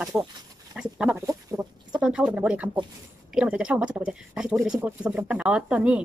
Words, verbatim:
가지고 다시 담아가지고 그리고 썼던 타올로 그냥 머리에 감고 이러면서 이제 샤워 마쳤다고 이제 다시 조리를 신고 두 손 딱 나왔더니